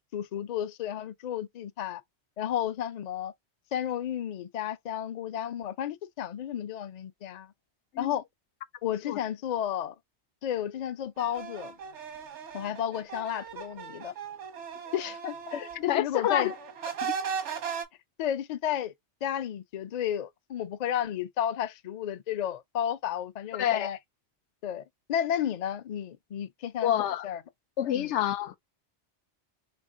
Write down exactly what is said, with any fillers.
煮熟剁碎，然后是猪肉荠菜，然后像什么鲜肉玉米加香菇加木耳，反正就是想吃什么就往里面加。然后我之前做，对我之前做包子，我还包过香辣土豆泥的，就是如果在，对，就是在家里绝对父母不会让你糟蹋食物的这种包法，我反正我现在，对，那那你呢？你你偏向什么馅儿？我平常